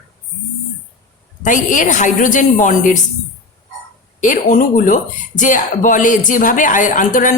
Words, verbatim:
তাই এর হাইড্রোজেন বন্ডের এর অণুগুলো যে বলে যেভাবে আন্তরাণু